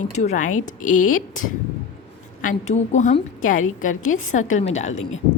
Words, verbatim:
To right eight and to को हम carry करके सर्कल में डाल देंगे।